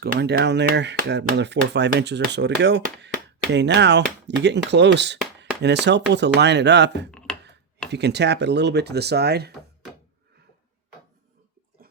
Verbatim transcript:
going down there. Got another four or five inches or so to go. Okay, now you're getting close, and it's helpful to line it up. If you can tap it a little bit to the side.